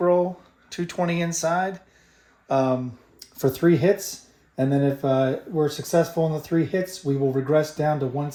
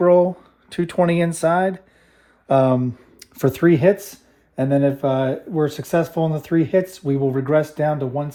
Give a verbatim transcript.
roll, two twenty inside um, for three hits. And then if uh, we're successful in the three hits, we will regress down to one